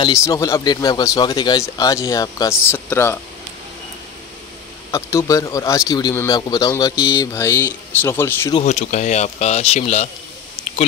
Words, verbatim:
Snowfall update में आपका स्वागत है गाइज। आज है आपका सत्रह अक्टूबर और आज की वीडियो में मैं आपको बताऊंगा कि भाई स्नोफॉल शुरू हो चुका है आपका शिमला